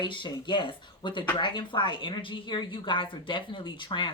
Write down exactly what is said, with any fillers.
Yes, with the dragonfly energy here, you guys are definitely trans